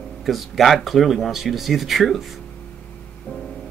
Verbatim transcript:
Because God clearly wants you to see the truth.